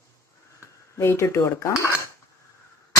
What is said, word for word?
Wait ഇട്ട് കൊടുക്കാം.